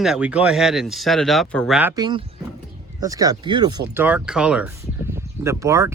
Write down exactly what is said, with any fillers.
that we go ahead and set it up for wrapping. That's got beautiful dark color. The bark